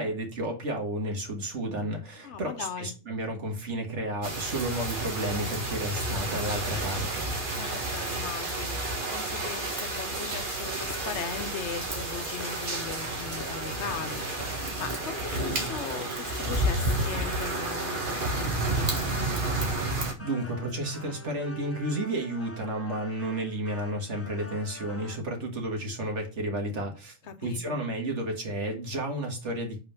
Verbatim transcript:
ed Etiopia o nel Sud Sudan, Ah, ma però dai. spesso cambiare un confine crea solo nuovi problemi per chi resta dall'altra parte. Eh, immagino. Penso che serva un processo trasparente e coinvolgimento delle comunità locali. Ma come spesso questi processi si entrano in inclusivi? Dunque, processi trasparenti e inclusivi aiutano, ma non eliminano sempre le tensioni, soprattutto dove ci sono vecchie rivalità. Capito. Funzionano meglio dove c'è già una storia di